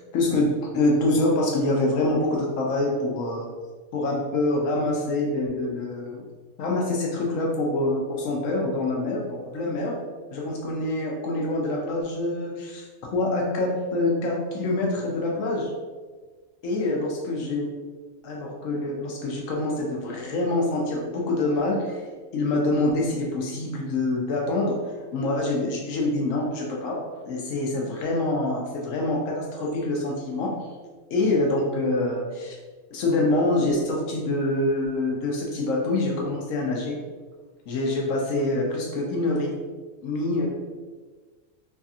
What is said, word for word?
plus que de douze heures parce qu'il y avait vraiment beaucoup de travail pour, heu, pour un peu ramasser le le le ramasser ces trucs-là pour, heu, pour son père dans la mer, donc en pleine mer. Je pense qu'on est qu'on est loin de la plage, heu, trois à quatre, heu, quatre kilomètres de la plage et heu, lorsque j'ai alors que le lorsque j'ai commencé de vraiment sentir beaucoup de mal, il m'a demandé s'il est possible de d'attendre. Moi, j'ai j je lui ai dit: «Non, je peux pas». Et c'est c'est vraiment c'est vraiment catastrophique le sentiment et heu, donc heu, soudainement, j'ai sorti de de ce petit bateau et j'ai commencé à nager. J'ai j'ai passé, heu, presque une heure et demie,